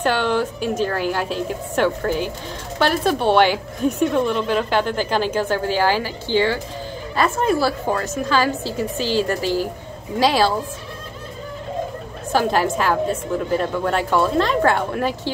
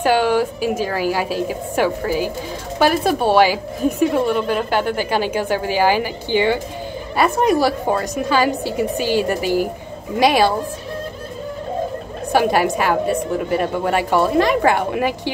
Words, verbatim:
So endearing, I think. It's so pretty. But it's a boy. You see the little bit of feather that kind of goes over the eye? Isn't that cute? That's what I look for. Sometimes you can see that the males sometimes have this little bit of a, what I call an eyebrow. Isn't that cute?